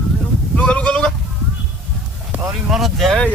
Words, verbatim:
Luka, luka, luka. Oh, ini mana jaya?